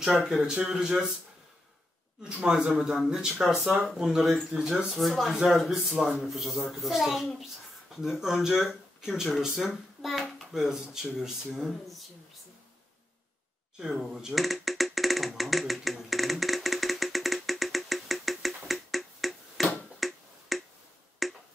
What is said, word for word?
Üçer kere çevireceğiz. Üç malzemeden ne çıkarsa bunları ekleyeceğiz ve slime güzel yapacağız. Bir slime yapacağız arkadaşlar. Slime yapacağız. Şimdi önce kim çevirsin? Ben. Beyazıt çevirsin. Beyazıt çevirsin. Çevir babacığım. Tamam, bekleyelim.